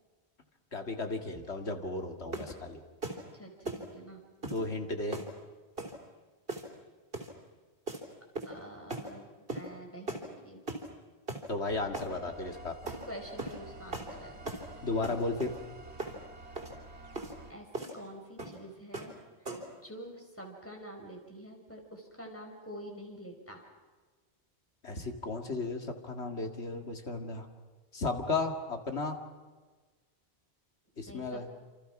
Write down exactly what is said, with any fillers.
कभी कभी खेलता हूँ जब बोर होता हूँ बस खाली। अच्छा अच्छा अच्छा हाँ। तू हिंट दे। तो भाई आंसर बता फिर इसका। क्वेश्चन दोबारा बोल फिर। ऐसी कौन सी चीज़ है जो सबका नाम लेती है पर उसका नाम कोई नहीं लेता? ऐसी कौन सी चीज़ है सबका नाम लेती है और इसका नाम? सबका अपना इसमें सब,